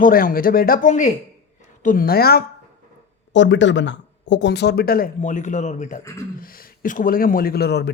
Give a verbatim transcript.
हो रहे होंगे जब एडअप होंगे तो नया ऑर्बिटल बना, वो कौन सा ऑर्बिटल है? मॉलिक्यूलर ऑर्बिटल, इसको बोलेंगे मॉलिक्यूलर ऑर्बिटल।